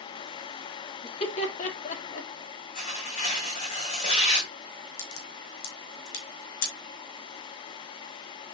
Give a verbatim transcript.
(no speech)